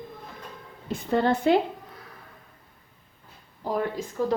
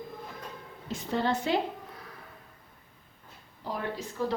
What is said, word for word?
इस तरह से, और इसको